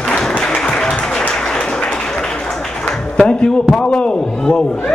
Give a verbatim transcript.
Thank you, Apollo. Whoa.